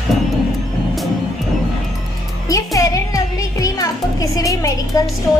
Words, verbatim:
ये fair and lovely cream आपको किसी भी मेडिकल स्टोर